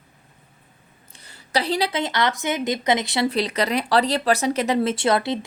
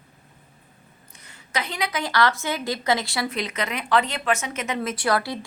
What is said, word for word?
कहीं ना कहीं आपसे डीप कनेक्शन फील कर रहे हैं और ये पर्सन के अंदर मैच्योरिटी